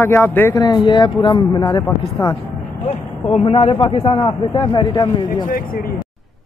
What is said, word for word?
आगे आप देख रहे हैं ये है पूरा मीनार पाकिस्तान। ओ मीनार पाकिस्तान आप देखते हैं मैरीटाइम म्यूजियम।